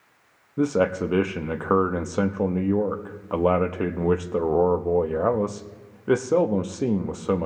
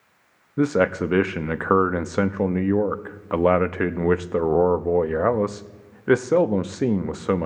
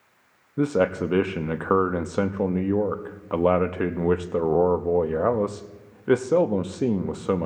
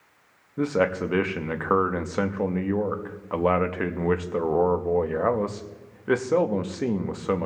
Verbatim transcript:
This exhibition occurred in central New York, a latitude in which the aurora borealis is seldom seen with so much